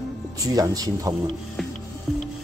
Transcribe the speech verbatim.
居然心通了。